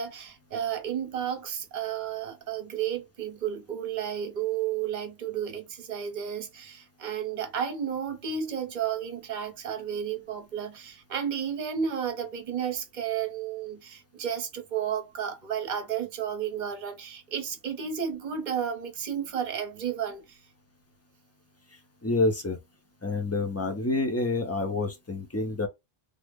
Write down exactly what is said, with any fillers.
uh, in parks, uh, uh, great people who like who like to do exercises, and I noticed uh, jogging tracks are very popular, and even uh, the beginners can just walk uh, while others jogging or run. It's it is a good uh, mixing for everyone. Yes, uh, and uh, Madhvi, uh, I was thinking that.